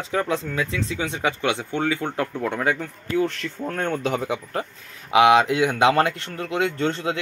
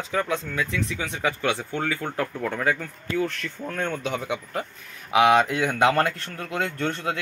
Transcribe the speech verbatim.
কাজ করা plus matching সিকোয়েন্সের কাজ করা আছে, fully full top to bottom. এটা একদম পিওর শিফনের মধ্যে হবে কাপড়টা। আর এই যে দামানে কি সুন্দর করে জরি সুতা